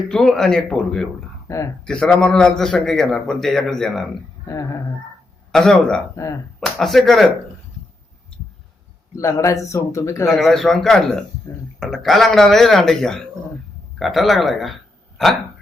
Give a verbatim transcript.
तू आणि एक पोरग एवढं. तिसरा माणूस आला तर संघ घेणार पण त्याच्याकडे देणार नाही असा होता. असं करत लंगडायचं सॉंग तुम्ही लंगडायचं सॉंग काढलं. म्हटलं का लंगडा रे रांडेच्या काटा लागलाय का हा